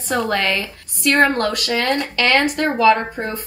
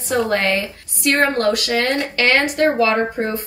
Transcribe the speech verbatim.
Soleil serum lotion, and their waterproof